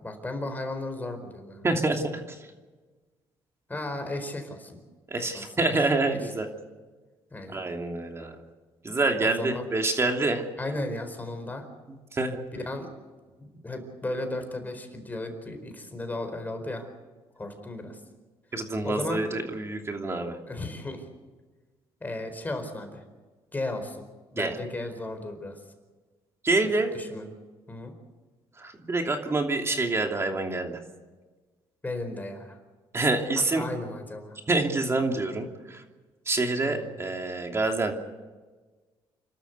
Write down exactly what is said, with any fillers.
Bak ben bu hayvanları zor buluyorum. Ha, eşek olsun. Eşek. Güzel. Aynen. Aynen öyle abi. Güzel geldi. Zaman, beş geldi. Aynen ya sonunda. Bir an hep böyle dörtte beş gidiyor. İkisinde de öyle oldu ya. Korktum biraz. Kırdın masayı, uyuyu kırdın abi. ee, şey olsun abi. G olsun. G. Bence G zordur biraz. G ile düşünün. Direkt aklıma bir şey geldi, hayvan geldi. Benim de ya. İsim Gizem diyorum. Şehre e, Gaziantep.